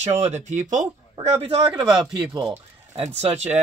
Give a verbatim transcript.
show of the people, we're going to be talking about people and such as